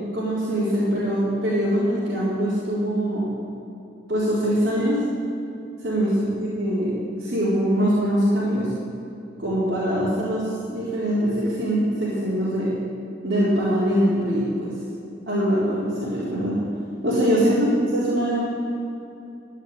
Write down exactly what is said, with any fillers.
¿cómo se dice? El pero periodo en el que AMLO estuvo, pues, los seis años, se me hizo que sí hubo unos buenos cambios comparados a los diferentes sexien sexenios de del PAN y del PRI, pues, a lo largo de los años, ¿verdad? O sea, yo siento que esa es una